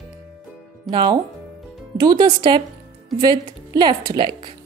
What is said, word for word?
Now do the step with left leg.